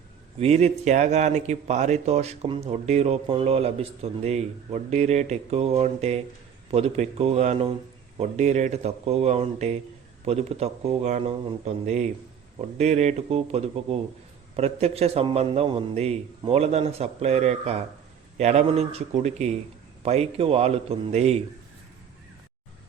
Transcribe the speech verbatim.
వీరి త్యాగానికి పారితోషికం వడ్డీ రూపంలో లభిస్తుంది. వడ్డీ రేటు ఎక్కువగా ఉంటే పొదుపు ఎక్కువగాను, వడ్డీ రేటు తక్కువగా ఉంటే పొదుపు తక్కువగాను ఉంటుంది. వడ్డీ రేటుకు పొదుపుకు ప్రత్యక్ష సంబంధం ఉంది. మూలధన సప్లై రేఖ ఎడమ నుంచి కుడికి పైకి వాలుతుంది.